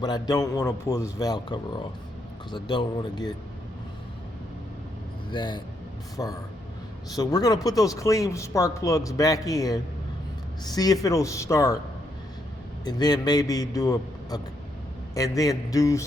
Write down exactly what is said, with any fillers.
But I don't want to pull this valve cover off because I don't want to get that far. So we're going to put those clean spark plugs back in, see if it'll start, and then maybe do a, a and then do